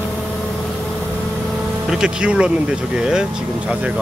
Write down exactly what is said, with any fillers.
그렇게 기울었는데 저게 지금 자세가